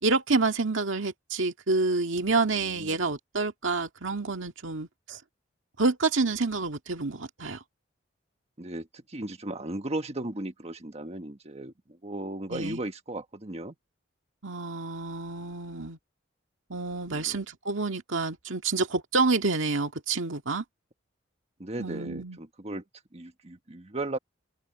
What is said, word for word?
이렇게만 생각을 했지 그 이면에 '얘가 어떨까?' 그런 거는 좀 거기까지는 생각을 못 해본 것 같아요. 네. 특히 인제 좀 안 그러시던 분이 그러신다면 인제 뭔가 네. 이유가 있을 것 같거든요. 어. 어 말씀 네네. 듣고 보니까 좀 진짜 걱정이 되네요, 그 친구가. 네네. 음. 좀 그걸 특 유 유 유별나